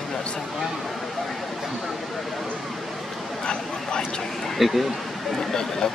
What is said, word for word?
Cái cái